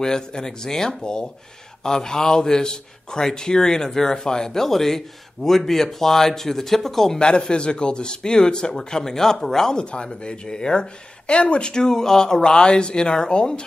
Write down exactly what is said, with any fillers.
with an example of how this criterion of verifiability would be applied to the typical metaphysical disputes that were coming up around the time of A J Ayer, and which do uh, arise in our own time.